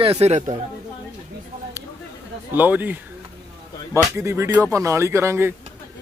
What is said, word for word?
ऐसे रहता है। लो जी, बाकी दी वीडियो आपां नाल ही करांगे।